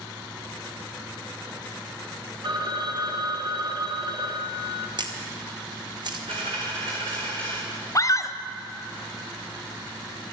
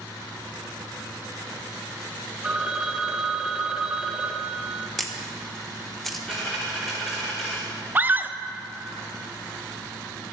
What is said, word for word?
(no speech)